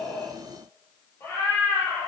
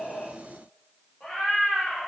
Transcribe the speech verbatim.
(no speech)